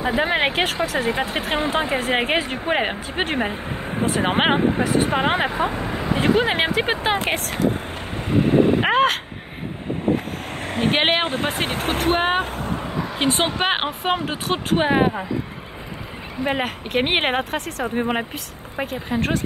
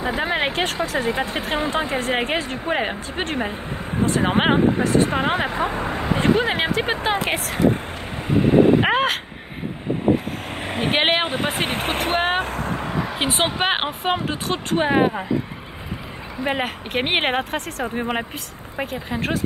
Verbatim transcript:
La dame à la caisse, je crois que ça faisait pas très très longtemps qu'elle faisait la caisse, du coup elle avait un petit peu du mal. Bon, c'est normal, hein, on passe tous par là, on apprend. Et du coup on a mis un petit peu de temps en caisse. Ah, les galères de passer les trottoirs qui ne sont pas en forme de trottoir. Voilà. Et Camille elle a tracé ça en devant la puce pour pas qu'il y ait plein de choses.